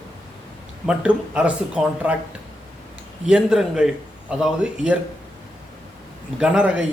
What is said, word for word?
மற்றும் அரசு கான்ட்ராக்ட், இயந்திரங்கள், அதாவது இயற் கனரக